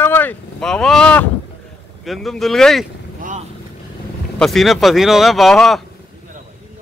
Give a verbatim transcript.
भाई बाबा गंदम धुल गई, पसीने पसीने हो गए बाबा।